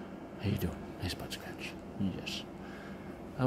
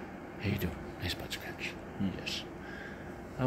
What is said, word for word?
How you doing? Nice butt scratch. Yes.